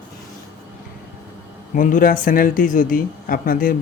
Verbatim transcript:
বন্ধুরা, চ্যানেলটি যদি আপনাদের